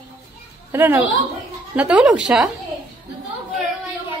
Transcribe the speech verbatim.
Wala na. Natulog siya?